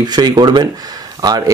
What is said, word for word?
অবশ্যই করবেন। আর